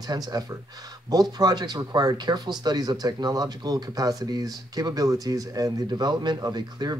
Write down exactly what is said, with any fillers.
intense effort. Both projects required careful studies of technological capacities, capabilities, and the development of a clear